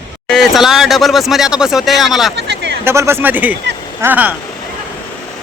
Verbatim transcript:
चला डबल बसमध्ये आता बसवते आम्हाला, डबल बसमध्ये. हां हां